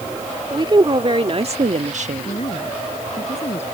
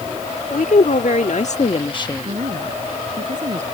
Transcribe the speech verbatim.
Well, you can grow very nicely in the shade. Yeah, it doesn't